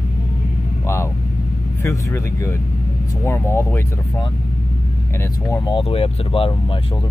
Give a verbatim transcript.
Wow. Feels really good. It's warm all the way to the front, and it's warm all the way up to the bottom of my shoulder